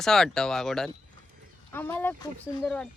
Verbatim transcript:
कसं वाटतं वाघोडात? आम्हाला खूप सुंदर वाटतं.